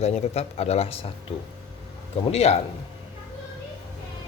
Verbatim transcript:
harganya tetap adalah satu. Kemudian